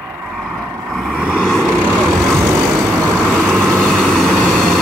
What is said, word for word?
(no speech)